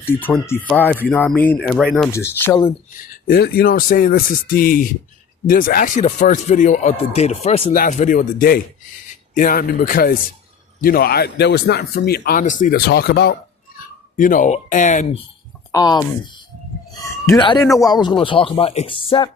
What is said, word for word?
twenty-five, you know what I mean? And right now I'm just chilling. It, you know what I'm saying? This is the, this is actually the first video of the day, the first and last video of the day. You know what I mean? Because, you know, I there was nothing for me, honestly, to talk about, you know, and, um, you know, I didn't know what I was going to talk about except